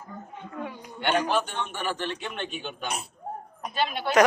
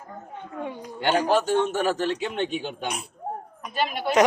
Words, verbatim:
এরা কত উন্দনা চলে কেমনে কি করতাম